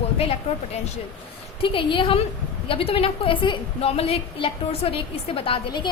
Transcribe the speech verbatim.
बोलते हैं electrode potential. ठीक है, ये हम अभी तो मैंने आपको ऐसे नॉर्मल एक इलेक्ट्रोड्स और एक इससे बता दिया, लेकिन